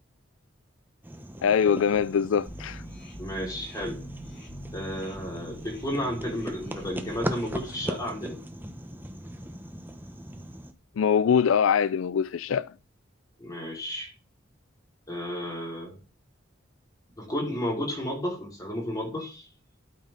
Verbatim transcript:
ايوه جماد بالظبط. ماشي حلو. آه بيكون عند الجماد مثلا موجود في الشقة عندنا. موجود، اه عادي موجود في الشقة. ماشي. آه بيكون موجود في المطبخ، بنستخدمه في المطبخ.